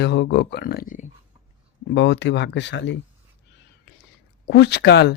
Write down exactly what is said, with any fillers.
हो गोकर्ण जी, बहुत ही भाग्यशाली। कुछ काल